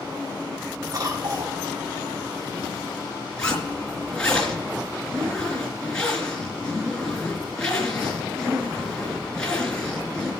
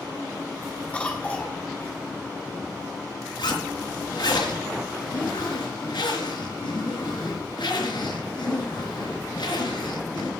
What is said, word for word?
(no speech)